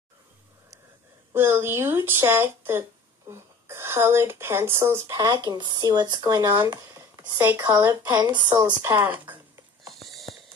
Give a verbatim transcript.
Will you check the colored pencils pack and see what's going on? Say colored pencils pack.